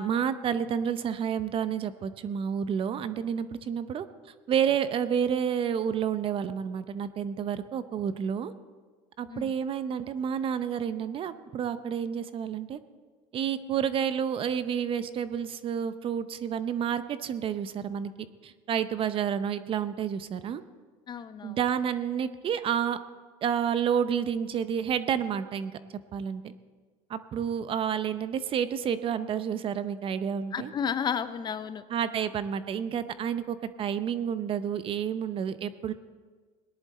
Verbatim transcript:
మా తల్లిదండ్రుల సహాయంతో అనే చెప్పొచ్చు మా ఊర్లో. అంటే నేనప్పుడు చిన్నప్పుడు వేరే ఆహ్, వేరే ఊర్లో ఉండేవాళ్ళమనమాట. నా టెన్త్ వరకు ఒక ఊర్లో. అప్పుడు హ్మ్. ఏమైందంటే మా నాన్నగారేంటంటే అప్పుడు అక్కడ ఏం చేసేవాళ్ళంటే, ఈ కూరగాయలు ఇవి వెజిటబుల్స్, ఫ్రూట్స్ ఇవన్నీ మార్కెట్స్ ఉంటాయి చూసారా మనకి. రైతు బజారనో ఇట్లా ఉంటాయి చూసారా? అవునవును. దానన్నిటికి ఆహ్, ఆహ్, లోడ్లు దించేది హెడ్ అనమాట ఇంకా చెప్పాలంటే. అప్పుడు ఆహ్, వాళ్ళేంటంటే సేటు సేటు అంటారు చూసారా మీకు ఐడియా ఉంటే. అవునవును. ఆ టైప్ అనమాట. ఇంకా త ఆయనకొక టైమింగ్ ఉండదు. ఏముండదు. ఎప్పుడు